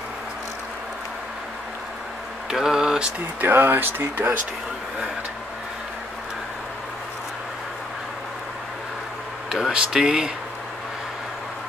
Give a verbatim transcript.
Dusty, dusty, dusty. Look at that. Dusty.